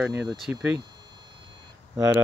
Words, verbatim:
near the teepee that uh,